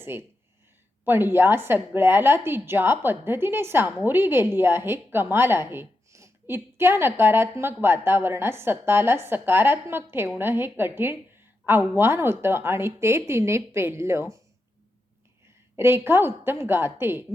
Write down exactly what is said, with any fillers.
असेल. पण या सगळ्याला ती ज्या पद्धतीने सामोरी गेली आहे कमाल आहे. इतक्या नकारात्मक वातावरणात स्वतःला सकारात्मक ठेवणं हे कठीण आव्हान होतं आणि ते तिने पेललं. रेखा उत्तम गाते.